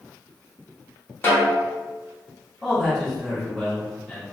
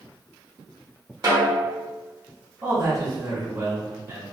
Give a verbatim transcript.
All that is very well and